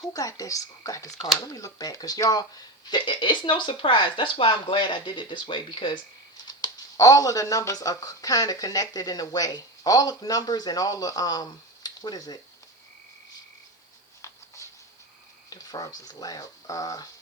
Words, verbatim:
Who got this? Who got this card? Let me look back, because y'all, it's no surprise. That's why I'm glad I did it this way, because all of the numbers are kind of connected in a way. All the numbers and all the, um, what is it? The frogs is loud. Uh,